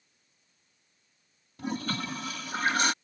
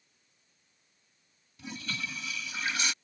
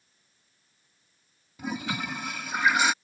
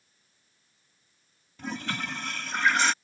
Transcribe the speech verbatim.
(no speech)